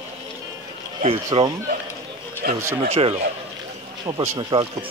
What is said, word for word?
filtrom, da se načelo. Smo pa se nekako